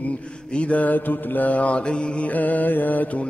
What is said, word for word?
إذا تتلى عليه آياتنا